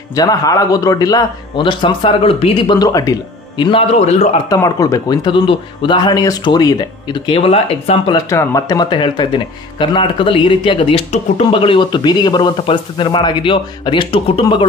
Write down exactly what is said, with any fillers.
ಜನ ಹಾಳಾಗೋದ್ರೂ ಅಡ್ಡಿಲ್ಲ, ಒಂದಷ್ಟು ಸಂಸಾರಗಳು ಬೀದಿ ಬಂದರೂ ಅಡ್ಡಿಲ್ಲ. ಇನ್ನಾದರೂ ಅವರೆಲ್ಲರೂ ಅರ್ಥ ಮಾಡ್ಕೊಳ್ಬೇಕು. ಇಂಥದ್ದೊಂದು ಉದಾಹರಣೆಯ ಸ್ಟೋರಿ ಇದೆ. ಇದು ಕೇವಲ ಎಕ್ಸಾಂಪಲ್ ಅಷ್ಟೇ, ನಾನು ಮತ್ತೆ ಮತ್ತೆ ಹೇಳ್ತಾ ಇದ್ದೇನೆ. ಕರ್ನಾಟಕದಲ್ಲಿ ಈ ರೀತಿಯಾಗಿ ಅದೆಷ್ಟು ಕುಟುಂಬಗಳು ಇವತ್ತು ಬೀದಿಗೆ ಬರುವಂಥ ಪರಿಸ್ಥಿತಿ ನಿರ್ಮಾಣ ಆಗಿದೆಯೋ, ಅದೆಷ್ಟು ಕುಟುಂಬಗಳು